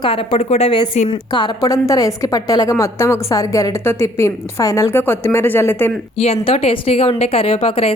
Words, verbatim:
కారపొడి కూడా వేసి కారపొడి అంతా రైస్కి పట్టేలాగా మొత్తం ఒకసారి గరిటతో తిప్పి ఫైనల్గా కొత్తిమీర జల్లితే ఎంతో టేస్టీగా ఉండే కరివేపాకు రైస్